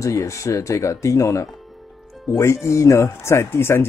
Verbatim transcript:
这也是这个 Dino 呢唯一呢在第三节